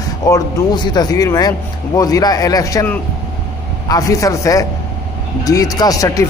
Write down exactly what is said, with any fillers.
और दूसरी तस्वीर में वो ज़िला इलेक्शन ऑफिसर से जीत का सर्टिफिकेट